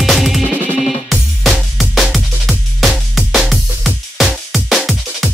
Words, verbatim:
(no speech)